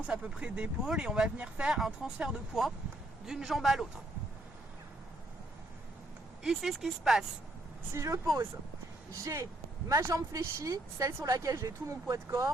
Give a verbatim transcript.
à peu près d'épaule et on va venir faire un transfert de poids d'une jambe à l'autre. Ici, ce qui se passe, si je pose, j'ai ma jambe fléchie, celle sur laquelle j'ai tout mon poids de corps.